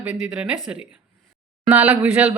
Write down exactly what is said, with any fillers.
ಬೆಂದಿದ್ರೇ ಸರಿ. ನಾಲ್ಕು ವಿಷಲ್